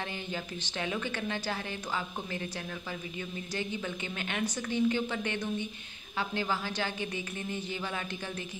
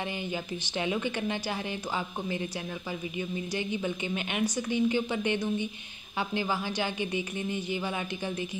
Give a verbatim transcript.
रहे हैं या फिर स्टाइलो के करना चाह रहे हैं तो आपको मेरे चैनल पर वीडियो मिल जाएगी, बल्कि मैं एंड स्क्रीन के ऊपर दे दूँगी, आपने वहाँ जाके देख लेने। ये वाला आर्टिकल देखें